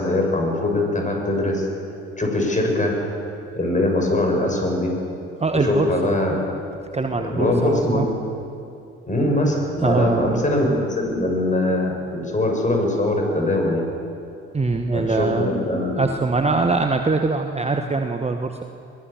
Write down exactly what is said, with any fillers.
فالمفروض أنت بقى بتدرس، تشوف الشركة اللي هي مسؤولة عن الأسهم دي، اه تشوفها البورصة. بقى. بتتكلم عن اللي هو البورصة البورصة قصدك؟ مثلا. مم، مثلا ده اه. أمثلة من من صور صورة من صور التداول يعني. امم فتشوف مثلا. الاسهم، انا لا انا كده كده عارف يعني موضوع البورصة.